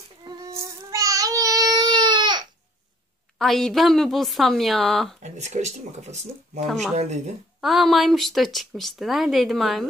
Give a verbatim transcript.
Ay ben mi bulsam ya? Annesi karıştırma kafasını. Maymuş tamam. Neredeydi? Aa maymuş da çıkmıştı. Neredeydi maymuş?